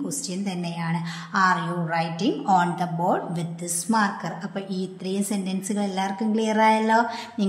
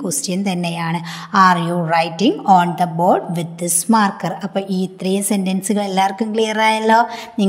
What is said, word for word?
Question തന്നെയാണ്. Are you writing on the board with this marker? അപ്പോൾ ഈ ഇത്രയും സെൻറ്റൻസുകൾ എല്ലാവർക്കും ക്ലിയർ ആയല്ലോ.